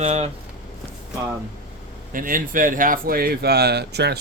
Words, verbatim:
Uh, um, an in-fed half-wave uh, transfer.